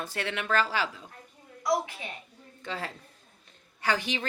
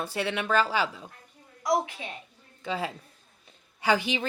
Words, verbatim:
I'll say the number out loud, though. Okay. Go ahead. How he